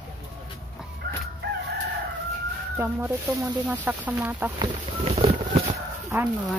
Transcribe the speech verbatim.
Jamur itu mau dimasak sama tahu anu